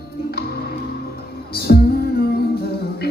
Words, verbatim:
Turn on the